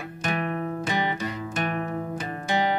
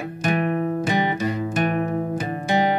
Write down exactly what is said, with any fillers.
(no speech)